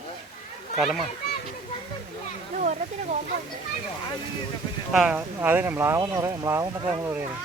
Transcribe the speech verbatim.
കലമ ആ അതെ മ്ലാവെന്ന് പറയാം മ്ലാവെന്നൊക്കെ നമ്മൾ പറയുന്നത്